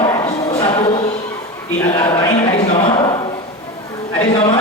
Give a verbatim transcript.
Satu di Al-Arba'in hadis nomor hadis nomor